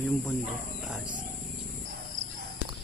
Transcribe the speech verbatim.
yung bundok taas.